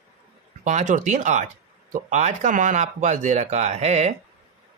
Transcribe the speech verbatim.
पाँच और तीन आठ। तो आठ का मान आपके पास दे रखा है